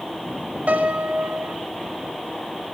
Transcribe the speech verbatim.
(no speech)